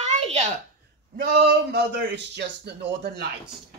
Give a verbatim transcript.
No, Mother, it's just the Northern Lights.